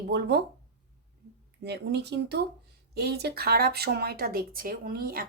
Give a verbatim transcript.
বলবো যে উনি কিন্তু এই যে খারাপ সময়টা দেখছে, উনি